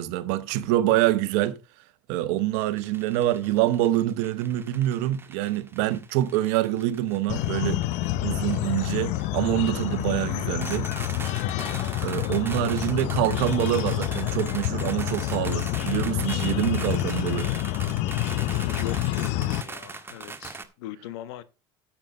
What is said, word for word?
Bak çipro baya güzel. Ee, onun haricinde ne var? Yılan balığını denedim mi bilmiyorum. Yani ben çok önyargılıydım ona. Böyle uzun ince. Ama onun da tadı baya güzeldi. Ee, onun haricinde kalkan balığı var zaten. Çok meşhur ama çok pahalı. Biliyor musun? Hiç yedin mi kalkan balığı? Yok. Evet. Duydum ama